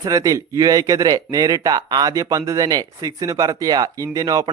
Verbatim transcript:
മത്സരത്തിൽ യു എക്കെതിരെ നേരിട്ട ആദ്യ പന്ത് തന്നെ സിക്സിന് പറത്തിയ ഇന്ത്യൻ ഓപ്പണർ